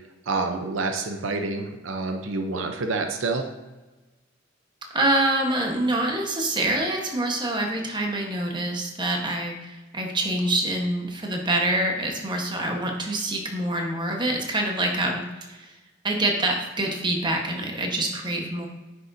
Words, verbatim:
um, less inviting, um, do you want for that still? Um, not necessarily. It's more so every time I notice that I I've changed in for the better, it's more so I want to seek more and more of it. It's kind of like um I get that good feedback and I, I just crave more